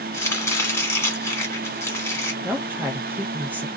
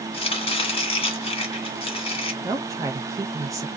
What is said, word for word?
Don't try to keep me secure.